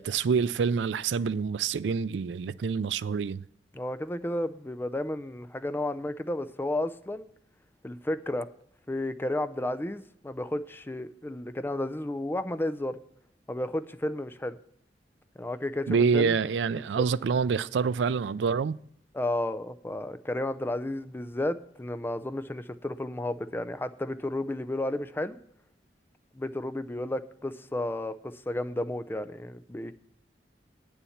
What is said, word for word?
تسويق الفيلم على حساب الممثلين ال- الاتنين المشهورين. هو كده كده بيبقى دايما حاجة نوعا ما كده، بس هو اصلا الفكرة في كريم عبد العزيز ما بياخدش ال- كريم عبد العزيز واحمد عز برضه ما بياخدش فيلم مش حلو. يعني هو كده كده شاف بي الفيلم يعني بالظبط. قصدك اللي هم بيختاروا فعلا ادوارهم. اه فكريم عبد العزيز بالذات انا ما اظنش اني شفت له فيلم هابط، يعني حتى بيت الروبي اللي بيقولوا عليه مش حلو، بيت الروبي بيقول لك قصة قصة جامدة موت يعني بإيه.